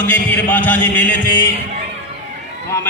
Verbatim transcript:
पीर बाठा जे मेले ते